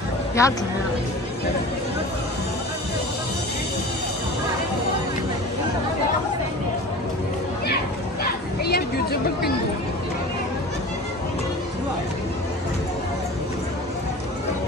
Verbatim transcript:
鸭煮面。유튜브 빙고.